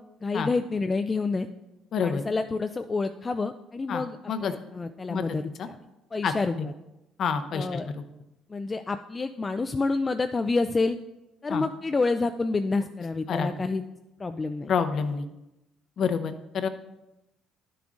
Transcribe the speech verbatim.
हां. घाईघाईत निर्णय घेऊ नयेत. बरोबर. माणसाला थोडंसं ओळखावं आणि हां, मग आपण मगच अ, त्याला मदत मदतीचा करावी हात पैशारूपात. पुढे हां, अ, पैशाच्या रूपात. म्हणजे आपली एक माणूस म्हणून मदत हवी असेल, तर मग हां. ती डोळे झाकून बिनधास्त करावी. त्याला करावी. काहीच प्रॉब्लेम नाही. प्रॉब्लेम नाही. बरोबर. तर